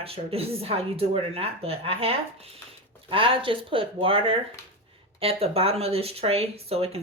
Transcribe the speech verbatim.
not sure this is how you do it or not, but I have. I just put water at the bottom of this tray so it can